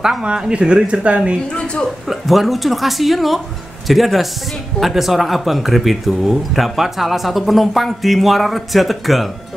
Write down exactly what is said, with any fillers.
Pertama, ini dengerin cerita nih. Lucu. Bukan lucu loh, kasihan loh. Jadi ada Penipu. ada seorang abang Grab itu dapat salah satu penumpang di Muara Reja, Tegal.